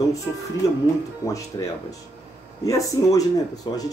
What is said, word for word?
Então sofria muito com as trevas. E assim hoje, né, pessoal? A gente